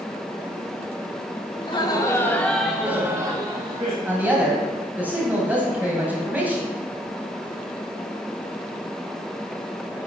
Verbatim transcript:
On the other, the signal doesn't carry much information.